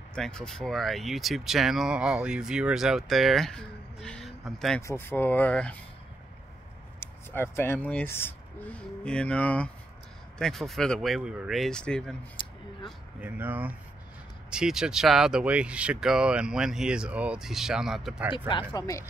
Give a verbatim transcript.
Thankful for our YouTube channel, all you viewers out there. Mm-hmm. I'm thankful for our families, mm-hmm. you know. Thankful for the way we were raised even, yeah. you know. Teach a child the way he should go, and when he is old, he shall not depart, depart from it. From it.